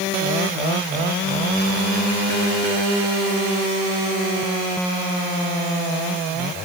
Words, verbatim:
(no speech)